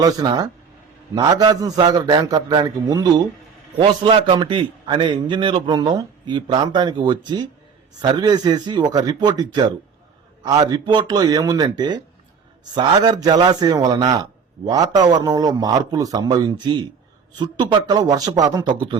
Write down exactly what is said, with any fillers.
ఆలోచన నాగార్జున సాగర్ డ్యాం కట్టడానికి ముందు కోస్లా కమిటీ అనే ఇంజనీర్ల బృందం ఈ ప్రాంతానికి వచ్చి సర్వే చేసి ఒక రిపోర్ట్ ఇచ్చారు. ఆ రిపోర్ట్లో ఏముందంటే సాగర్ జలాశయం వలన వాతావరణంలో మార్పులు సంభవించి చుట్టుపక్కల వర్షపాతం తగ్గుతుంది.